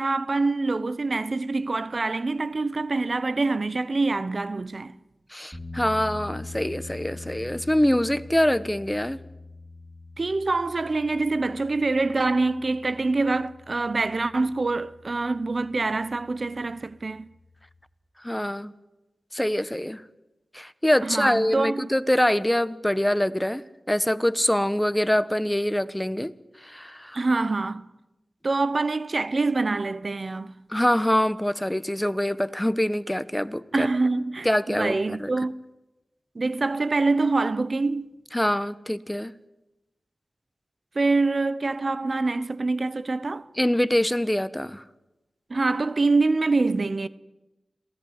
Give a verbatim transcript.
यहाँ अपन लोगों से मैसेज भी रिकॉर्ड करा लेंगे ताकि उसका पहला बर्थडे हमेशा के लिए यादगार हो जाए। हाँ सही है सही है सही है। इसमें म्यूजिक क्या रखेंगे यार? थीम सॉन्ग्स रख लेंगे, जैसे बच्चों के फेवरेट गाने, केक कटिंग के वक्त बैकग्राउंड स्कोर बहुत प्यारा सा कुछ ऐसा रख सकते हैं। हाँ सही है सही है। ये अच्छा है, हाँ ये तो मेरे को तो तेरा आइडिया बढ़िया लग रहा है। ऐसा कुछ सॉन्ग वगैरह अपन यही रख लेंगे। हाँ हाँ, तो अपन एक चेकलिस्ट बना लेते हैं अब। हाँ हाँ, बहुत सारी चीजें हो गई है, पता भी नहीं क्या क्या बुक कर क्या क्या वो वही कर तो, रखा है। देख सबसे पहले तो हॉल बुकिंग। हाँ ठीक है। फिर क्या था अपना नेक्स्ट, अपन ने क्या सोचा था? इनविटेशन दिया था। हाँ तो तीन दिन में भेज देंगे।